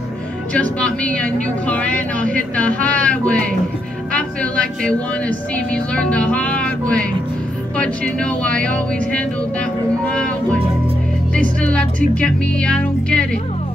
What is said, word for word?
Just bought me a new car and I'll hit the highway. I feel like they wanna see me learn the hard way, but you know I always handled that one my way. They still out to get me, I don't get it.